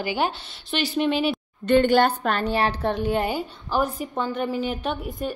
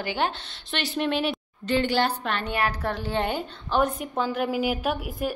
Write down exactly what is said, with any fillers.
करेगा। सो इसमें मैंने डेढ़ गिलास पानी ऐड कर लिया है और इसे पंद्रह मिनट तक इसे